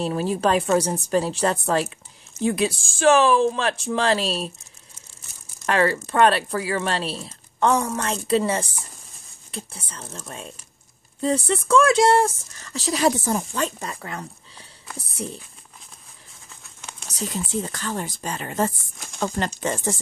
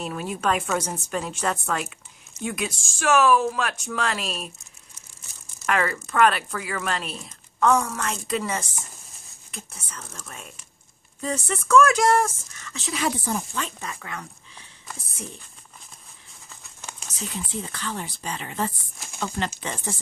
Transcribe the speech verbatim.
When you buy frozen spinach, that's like, you get so much money, or product for your money. Oh my goodness. Get this out of the way. This is gorgeous. I should have had this on a white background. Let's see. So you can see the colors better. Let's open up this. This